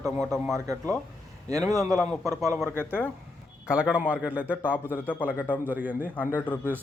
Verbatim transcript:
Tomato మార్కెట్లో ఎనిమిది వందల ముప్పై రూపాయల వరకు అయితే కలకడ మార్కెట్లో అయితే టాప్ ధర అయితే పలకటం జరిగింది. Hundred rupees